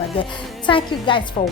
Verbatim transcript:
Thank you guys for